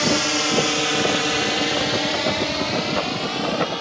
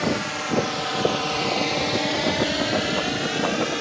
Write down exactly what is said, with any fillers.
(no speech)